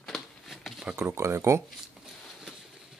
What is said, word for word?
밖으로 꺼내고